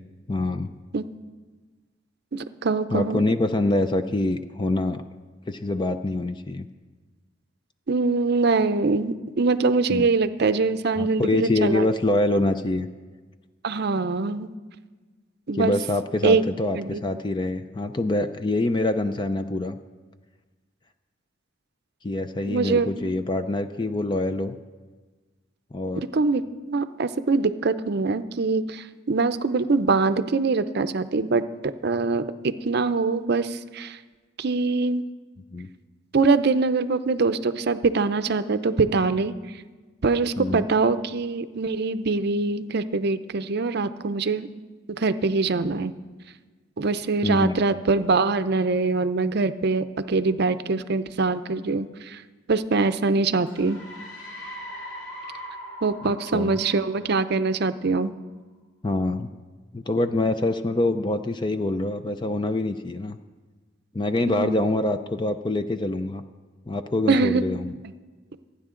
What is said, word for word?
हाँ। कब आपको कब नहीं पसंद है ऐसा कि होना, किसी से बात नहीं होनी चाहिए? नहीं, मतलब मुझे हम्म, यही लगता है जो इंसान आपको जिंदगी ये से चाहिए कि चला बस गया। लॉयल होना चाहिए, हाँ, कि बस बस आपके साथ है एक तो आपके मिनट। साथ ही रहे। हाँ तो बै- यही मेरा कंसर्न है पूरा, कि ऐसा ही मेरे मुझे को चाहिए पार्टनर, कि वो लॉयल हो। और देखो, मेरे को ना ऐसे कोई दिक्कत नहीं है कि मैं उसको बिल्कुल बांध के नहीं रखना चाहती, बट इतना हो बस कि हम्म, पूरा दिन अगर वो अपने दोस्तों के साथ बिताना चाहता है तो बिता ले, पर उसको हम्म, पता हो कि मेरी बीवी घर पे वेट कर रही है और रात को मुझे घर पे ही जाना है। वैसे हम्म, रात रात भर बाहर ना रहे और मैं घर पे अकेली बैठ के उसका इंतजार कर रही हूँ। बस मैं ऐसा नहीं चाहती। होप आप अच्छा। समझ रहे हो मैं क्या कहना चाहती हूँ। हाँ तो बट मैं ऐसा, इसमें तो बहुत ही सही बोल रहे हो आप, ऐसा होना भी नहीं चाहिए ना। मैं कहीं बाहर जाऊंगा रात को तो आपको लेके चलूंगा, आपको क्यों छोड़ के जाऊंगा?